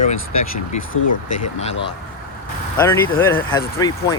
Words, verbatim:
inspection before they hit my lot. Underneath the hood has a three point